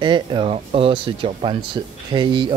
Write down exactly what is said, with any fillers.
A L 二十九班次 K 一